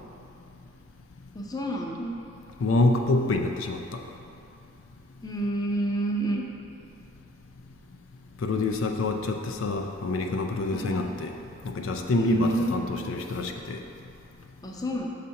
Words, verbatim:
そうなの？ワンオクポップになってしまった。うーん、プロデューサー変わっちゃってさ、アメリカのプロデューサーになって、なんかジャスティン・ビーバーとか担当してる人らしくて。あ、そうなの？